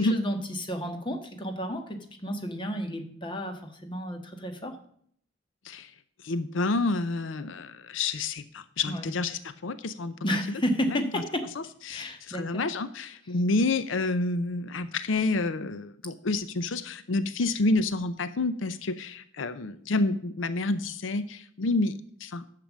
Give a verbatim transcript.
Chose dont ils se rendent compte, les grands-parents, que typiquement ce lien, il est pas forcément, heu, très, très fort? Et ben, heu, je sais pas. J'ai envie de te Ouais. dire, j'espère pour eux qu'ils se rendent compte un petit peu quand même, dans un certain sens. Ce serait D'accord. dommage, hein. Mais, heu, après, heu, bon, eux, c'est une chose. Notre fils, lui, ne s'en rend pas compte parce que, hem, tu vois, m ma mère disait: «Oui, mais enfin»